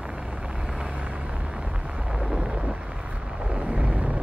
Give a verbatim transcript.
(no speech)